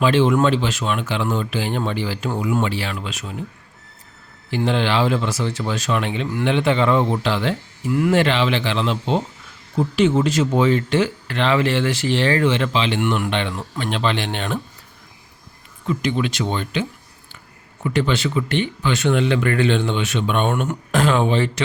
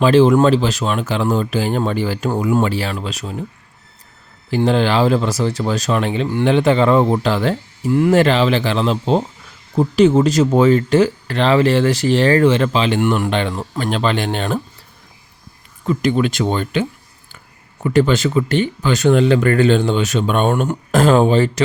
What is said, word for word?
മടി ഉൾമടി പശുവാണ്. കറന്നു വിട്ട് കഴിഞ്ഞാൽ മടി പറ്റും. ഉൾമടിയാണ് പശുവിന്. ഇന്നലെ രാവിലെ പ്രസവിച്ച പശുവാണെങ്കിലും ഇന്നലത്തെ കറവ് കൂട്ടാതെ ഇന്ന് രാവിലെ കറന്നപ്പോൾ കുട്ടി കുടിച്ചു പോയിട്ട് രാവിലെ ഏകദേശം ഏഴ് വരെ പാൽ ഇന്നുണ്ടായിരുന്നു. മഞ്ഞപ്പാൽ തന്നെയാണ്. കുട്ടി കുടിച്ചു പോയിട്ട് കുട്ടി പശുക്കുട്ടി പശു നല്ല ബ്രീഡിൽ വരുന്ന പശു, ബ്രൗണും വൈറ്റും